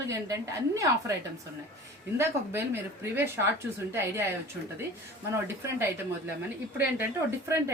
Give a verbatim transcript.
ఏంటంటే అన్ని offer items ఉన్నాయి. ఇందాక ఒక బేల్ మీరు ప్రీవియస్ షార్ట్ చూసుంటే ఐడియా వచ్చి ఉంటుంది మనం డిఫరెంట్ ఐటమ్ వదిలేమని. ఇప్పుడు ఏంటంటే ఒక డిఫరెంట్